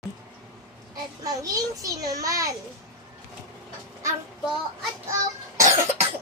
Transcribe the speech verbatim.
At maging sino man ang po at op